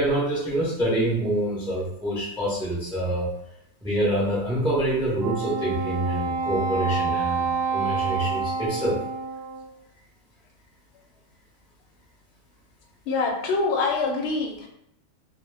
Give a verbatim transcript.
are not just you know studying bones or foss- fossils. Uh, we are rather uncovering the roots of thinking and cooperation and imaginations itself. Yeah, true, I agree.